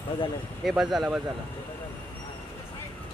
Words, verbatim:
बस झालं हे बस झाला बस झाला